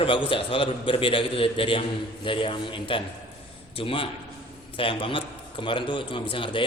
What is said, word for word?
bagus ya, soalnya berbeda gitu dari yang dari yang Inten. Cuma sayang banget kemarin tuh cuma bisa ngerjain